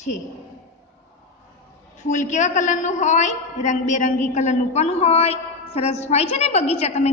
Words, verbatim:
છે। ફૂલ કેવા કલરનું હોય? રંગબેરંગી કલરનું પણ હોય, સરસ હોય છે ને બગીચા। તમે